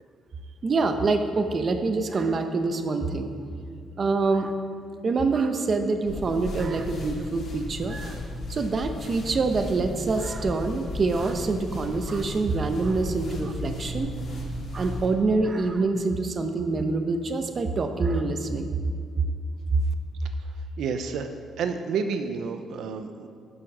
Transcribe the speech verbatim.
Yeah, like, okay, let me just come back to this one thing. Um, remember, you said that you found it a, like a beautiful feature. So, that feature that lets us turn chaos into conversation, randomness into reflection, and ordinary evenings into something memorable just by talking and listening. Yes, uh, and maybe you know. Um,